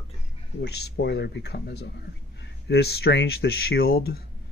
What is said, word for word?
Which spoiler become as ours. It is strange the shield